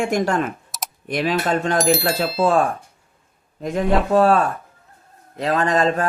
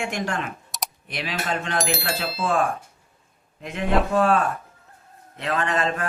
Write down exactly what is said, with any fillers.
తింటాను. ఏమేమి కలిపినావు దీంట్లో చెప్పు, నిజం చెప్పు, ఏమైనా కలిపా?